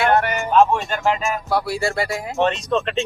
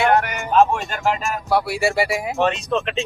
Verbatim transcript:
बाबू इधर बैठे हैं बाबू इधर बैठे हैं और इसको कटिंग